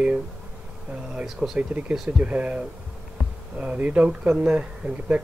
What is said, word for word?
इसको सही तरीके से जो है रीड आउट करना है एंड कितना